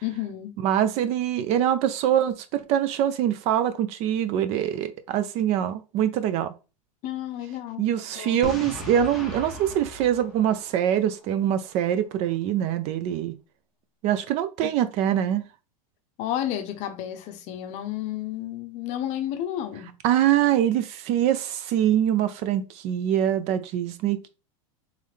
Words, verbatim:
Uhum. Mas ele, ele é uma pessoa super pé no chão, assim, ele fala contigo, ele, assim, ó, muito legal. Ah, legal. E os filmes, eu não, eu não sei se ele fez alguma série, ou se tem alguma série por aí, né, dele. Eu acho que não tem até, né? Olha, de cabeça, assim, eu não, não lembro, não. Ah, ele fez sim uma franquia da Disney